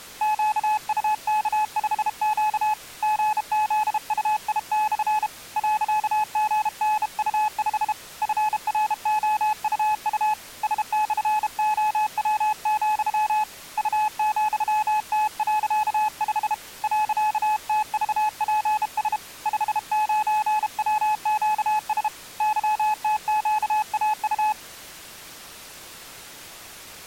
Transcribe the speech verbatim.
(no speech)